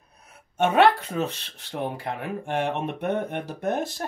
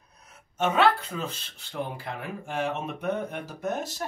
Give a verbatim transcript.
Arachnos storm cannon uh, on the Burr uh, the Burr